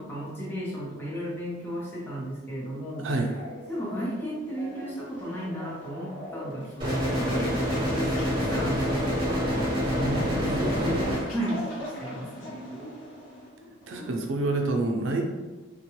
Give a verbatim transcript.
とかモチベーションとかいろいろ勉強はしてたんですけれども、はい。そういえば外見って勉強したことないなと思ったのがきっかけで、もしかしたらちょっと今度少しチャレンジしてみますね。確かにそう言われたの、ない